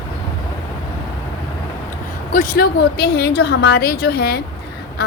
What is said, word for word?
कुछ लोग होते हैं जो हमारे जो हैं